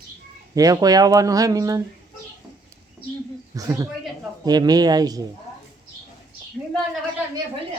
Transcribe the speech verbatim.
એ કોઈ આવવાનું હે મહેમાન? એ મેં આવી છે.